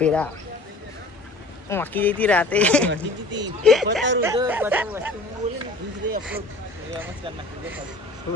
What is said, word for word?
પેલા વાંકી જતી રાતે